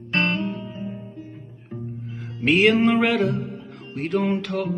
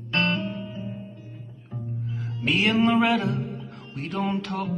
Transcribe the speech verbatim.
Me and Loretta, we don't talk